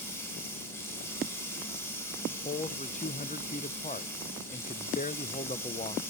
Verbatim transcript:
Poles were two hundred feet apart and could barely hold up a walker.